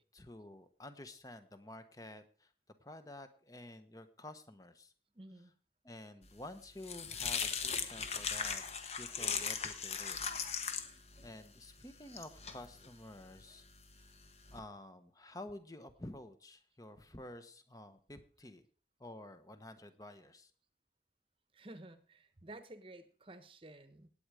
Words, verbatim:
to understand the market, the product, and your customers. Mhm. And once you have a system for that, you can replicate it. And speaking of customers, um, how would you approach your first uh, fifty or one hundred buyers? That's a great question.